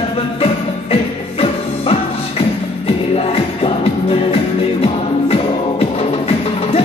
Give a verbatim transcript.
(no speech)